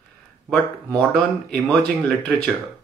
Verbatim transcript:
But modern emerging literature